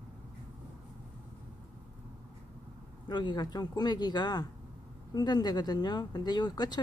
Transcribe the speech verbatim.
여기가 좀 꾸미기가 힘든 데거든요. 근데 여기 끝을